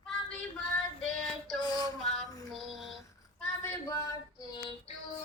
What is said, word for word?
Happy birthday to mommy. Happy birthday to